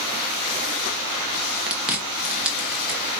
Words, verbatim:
(no speech)